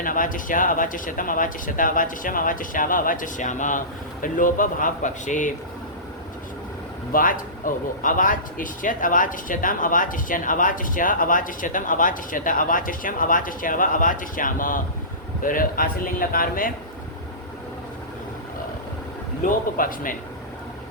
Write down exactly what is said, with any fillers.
अवाचिष्य अवाचिष्यतम अवाचिष्यत अवाचिष्यम अवाचिष्याव अवाचिष्याम। लोप भाव पक्षे वाच वो अवाचिष्यत अवाचिष्यतम अवाचिष्यन अवाचिष्य अवाचिष्यतम अवाचिष्यत अवाचिष्यम अवाचिष्याव अवाचिष्याम। फिर आश्रलिंग लकार में लोप पक्ष में